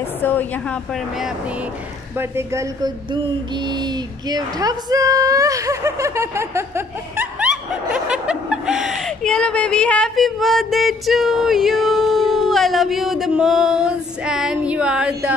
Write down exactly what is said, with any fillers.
सो so, यहाँ पर मैं अपनी बर्थडे गर्ल को दूंगी गिफ्ट। हफ्सा ये लो baby, happy birthday to you, I love you the most and you are the